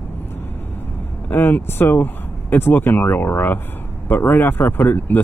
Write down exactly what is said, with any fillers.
And so it's looking real rough. But right after I put it this